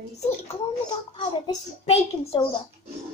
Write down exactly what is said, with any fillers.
See, glow in the dark powder. This is baking soda.